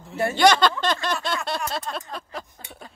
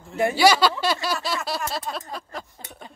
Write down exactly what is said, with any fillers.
Dan